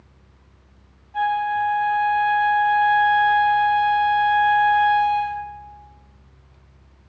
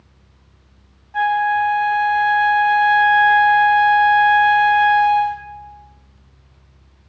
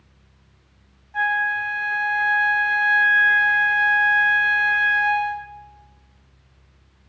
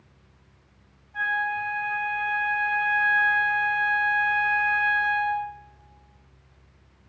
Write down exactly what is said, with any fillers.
(no speech)